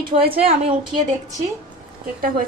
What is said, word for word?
হয়েছে, আমি উঠিয়ে দেখছি কেকটা হয়েছে।